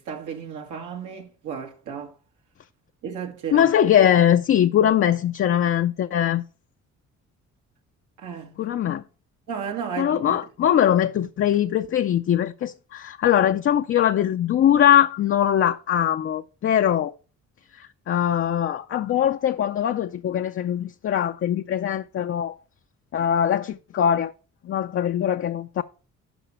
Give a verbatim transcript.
sta avvenendo una fame, guarda, Ma esagerata. sai che sì, pure a me, sinceramente, Eh, pure a me. no, no, Ma, è lo- ma- ma me lo metto fra i preferiti perché, s- allora, diciamo che io la verdura non la amo, però eh, a volte quando vado, tipo che ne so, in un ristorante e mi presentano eh, la cicoria, un'altra verdura che non tanto.